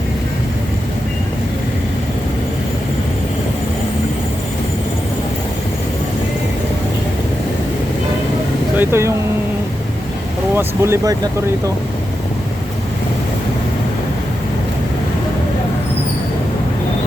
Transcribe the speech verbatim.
So ito yung Ruas Boulevard na to rito.